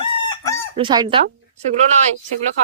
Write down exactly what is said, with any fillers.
একটু সাইড দাও, সেগুলো নয়, সেগুলো